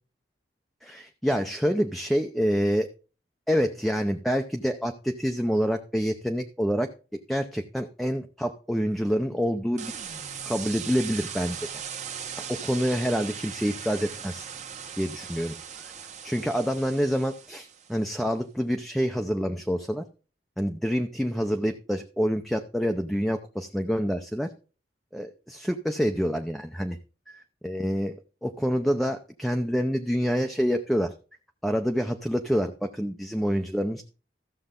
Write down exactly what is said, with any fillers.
Ya şöyle bir şey, e, evet yani belki de atletizm olarak ve yetenek olarak gerçekten en top oyuncuların olduğu lig kabul edilebilir bence de. O konuya herhalde kimse itiraz etmez diye düşünüyorum. Çünkü adamlar ne zaman hani sağlıklı bir şey hazırlamış olsalar, hani Dream Team hazırlayıp da olimpiyatlara ya da Dünya Kupası'na gönderseler, e, sürklase ediyorlar yani hani. E, o konuda da kendilerini dünyaya şey yapıyorlar. Arada bir hatırlatıyorlar. Bakın bizim oyuncularımız